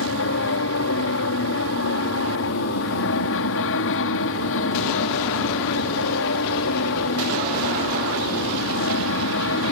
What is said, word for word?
(no speech)